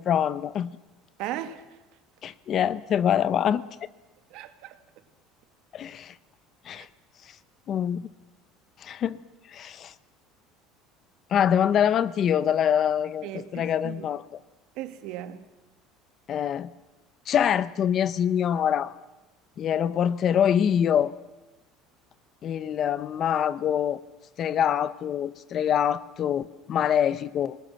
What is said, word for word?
pronto. Eh? Niente, vai avanti. Mm. Ah, devo andare avanti io dalla Sì, eh strega del sì, nord. eh sì, eh. Eh, certo, mia signora, glielo porterò io, il mago stregato, stregatto, malefico.